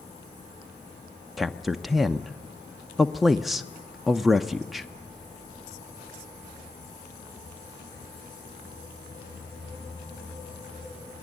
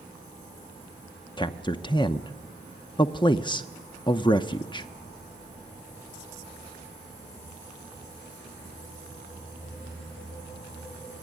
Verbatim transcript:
Chapter ten. A Place of Refuge.